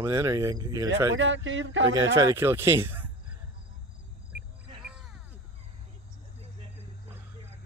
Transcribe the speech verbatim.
Coming in, or you you gonna yeah, try? To, out, Keith, are you gonna try to kill Keith?